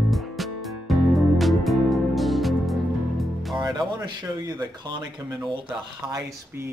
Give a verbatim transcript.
Alright, I want to show you the Konica Minolta high-speed